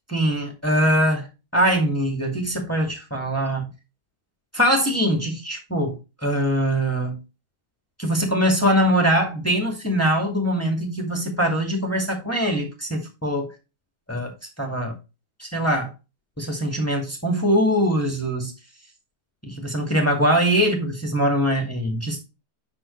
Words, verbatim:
Sim. ah, ai, amiga, o que que você pode te falar? Fala o seguinte, que, tipo, ah, que você começou a namorar bem no final do momento em que você parou de conversar com ele, porque você ficou, ah, você tava, sei lá, com seus sentimentos confusos, e que você não queria magoar ele, porque vocês moram, eh,